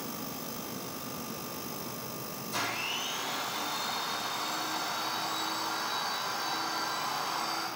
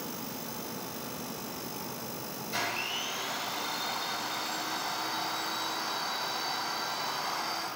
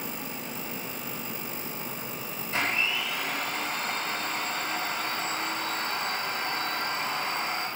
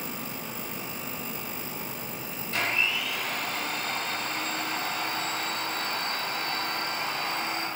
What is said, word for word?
(no speech)